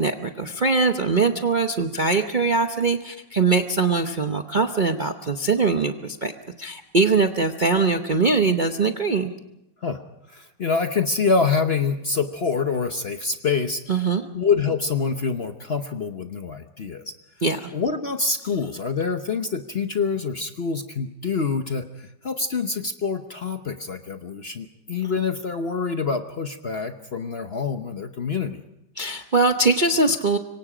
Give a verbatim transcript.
network of friends or mentors who value curiosity can make someone feel more confident about considering new perspectives, even if their family or community doesn't agree. Huh. You know, I can see how having support or a safe space hmm would help someone feel more comfortable with new ideas. Yeah. What about schools? Are there things that teachers or schools can do to help students explore topics like evolution, even if they're worried about pushback from their home or their community? Well, teachers in schools